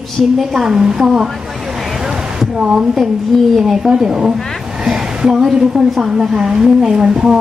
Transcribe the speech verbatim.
ชิ้นด้วยกันก็พร้อมเต็มที่ยังไงก็เดี๋ยวร้องให้ทุกคนฟังนะคะเนื่องในวันพ่อ